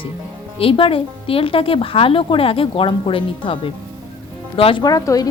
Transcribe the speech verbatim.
এইবারে তেলটাকে ভালো করে আগে গরম করে নিতে হবে। রসবড়া তৈরি